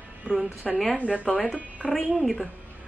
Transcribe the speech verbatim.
beruntusannya gatalnya tuh kering gitu.